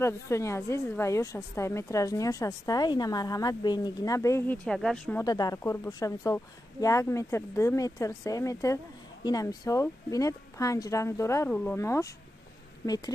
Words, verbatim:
دوستان عزیز و یوش هسته مترژنیوش هسته این مرحمت بینگینه به هیچ اگر شما در کار باشه مثال یک متر دو متر سه متر این مثال بینید پنج رنگ داره رولوناش متری